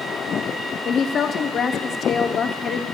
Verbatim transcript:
When he felt him grasp his tail, Buck headed